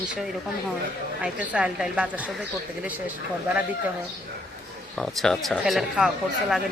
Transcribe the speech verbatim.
বিষয় এরকম হয়, আইতে চাল ডাল বাজার সদাই করতে গেলে শেষ, ঘর ভাড়া দিতে হয়। আচ্ছা আচ্ছা, ছেলের খাওয়া খরচ লাগে।